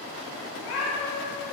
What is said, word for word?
(no speech)